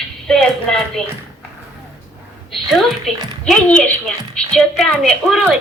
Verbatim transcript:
Це знати. Жовтий – яєчня, що тане у роті.